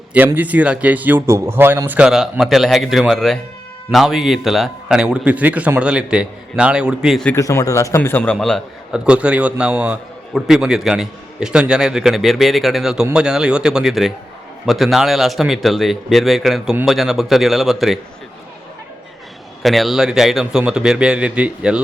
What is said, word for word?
M G C Rakesh YouTube hi ನಮಸ್ಕಾರ ಮತ್ತೆಲ್ಲ ಹೇಗಿದ್ರಿ ಮಾರ್ರೆ. ನಾವೀಗ ಇತ್ತಲ್ಲ ನಾಳೆ ಉಡುಪಿ ಶ್ರೀಕೃಷ್ಣ ಮಠದಲ್ಲಿ ಇತ್ತೆ. ನಾಳೆ ಉಡುಪಿ ಶ್ರೀಕೃಷ್ಣ ಮಠದ ಅಷ್ಟಮಿ ಸಂಭ್ರಮ ಅಲ್ಲ, ಅದಕ್ಕೋಸ್ಕರ ಇವತ್ತು ನಾವು ಉಡುಪಿ ಬಂದಿದ್ದು ಕಾಣಿ. ಎಷ್ಟೊಂದು ಜನ ಇದ್ರಿ ಕಣಿ, ಬೇರೆ ಬೇರೆ ಕಡೆಯಿಂದ ತುಂಬ ಜನ ಎಲ್ಲ ಇವತ್ತೇ ಬಂದಿದ್ರಿ. ಮತ್ತು ನಾಳೆ ಎಲ್ಲ ಅಷ್ಟಮಿ ಇತ್ತಲ್ರಿ, ಬೇರೆ ಬೇರೆ ಕಡೆಯಿಂದ ತುಂಬ ಜನ ಭಕ್ತಾದಿಗಳೆಲ್ಲ ಬರ್ತಾರೆ ಕಣಿ. ಎಲ್ಲ ರೀತಿ ಐಟಮ್ಸು ಮತ್ತು ಬೇರೆ ಬೇರೆ ರೀತಿ ಎಲ್ಲ